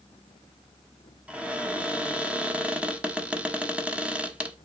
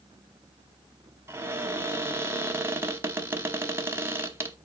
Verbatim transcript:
(no speech)